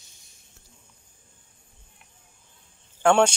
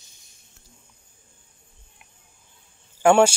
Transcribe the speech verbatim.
আমার